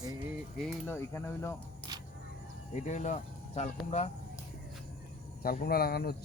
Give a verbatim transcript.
এই এই হলো এখানে হইলো এটা হইলো চাল কুমড়া চাল কুমড়া লাগানো